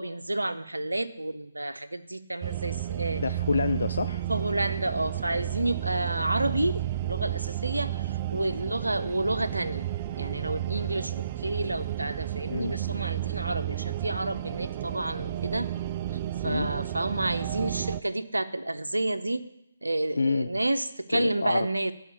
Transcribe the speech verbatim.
ينزلوا على المحلات والحاجات دي بتعمل زي السجاد. ده في هولندا صح؟ في هولندا اه، فعايزين يبقى عربي اللغة الأساسية ولغة ولغة تانية، يعني لو انجلش وانجليزي لو بتاع ده فاهمني، بس هم عايزين عربي عشان في عرب هناك طبعا وكده، فهم عايزين الشركة دي بتاعت الأغذية دي ناس تكلم بقى الناس